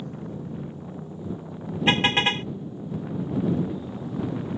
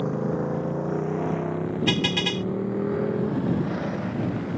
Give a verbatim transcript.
(no speech)